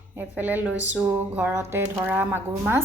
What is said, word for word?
এফালে লৈছোঁ ঘৰতে ধৰা মাগুৰ মাছ